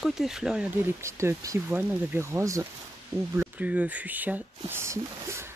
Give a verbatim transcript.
Côté fleurs, regardez les petites pivoines, vous avez rose ou bleu, plus fuchsia ici.